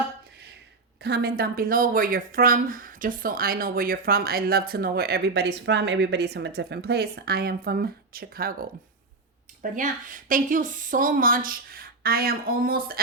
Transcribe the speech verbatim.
Comment down below where you're from, just so I know where you're from. I love to know where everybody's from. Everybody's from a different place. I am from Chicago. But yeah, thank you so much. I am almost